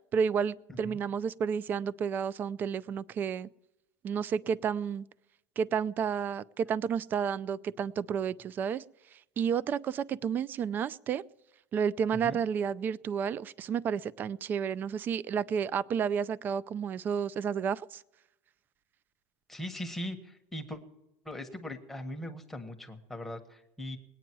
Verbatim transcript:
pero igual Ujú. terminamos desperdiciando pegados a un teléfono que no sé qué tan, qué tanta, qué tanto nos está dando, qué tanto provecho, ¿sabes? Y otra cosa que tú mencionaste, lo del tema de la Ujú. realidad virtual, uf, eso me parece tan chévere. No sé si la que Apple había sacado como esos, esas gafas. Sí, sí, sí. Y po- es que por, a mí me gusta mucho, la verdad. Y